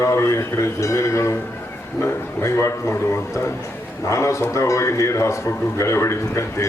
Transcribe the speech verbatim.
ಆರು ಎಕರೆ ಜಮೀನುಗಳು ವಹಿವಾಟು ಮಾಡುವಂಥ ನಾನು ಸ್ವತಃ ಹೋಗಿ ನೀರು ಹಾಸ್ಬೇಕು, ಗಳೆ ಹೊಡಿಬೇಕಂತ